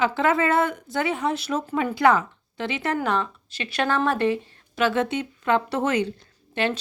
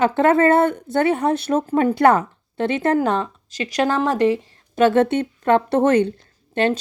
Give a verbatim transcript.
अकरा वेळा जरी हा श्लोक म्हटला तरी त्यांना शिक्षणामध्ये प्रगती प्राप्त होईल. त्यांची